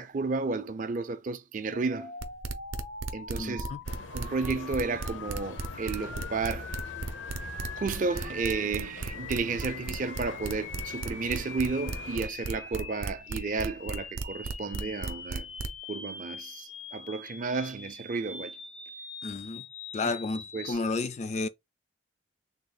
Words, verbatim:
curva o al tomar los datos tiene ruido. Entonces uh-huh. un proyecto era como el ocupar justo eh, inteligencia artificial para poder suprimir ese ruido y hacer la curva ideal o la que corresponde a una curva más aproximada sin ese ruido, vaya. Uh-huh. Claro, como, pues, como lo dices, eh,